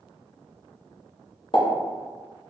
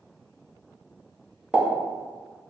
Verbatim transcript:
(no speech)